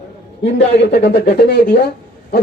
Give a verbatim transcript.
ಹಿಂದೆ ಆಗಿರ್ತಕ್ಕಂಥ ಘಟನೆ ಇದೆಯಾ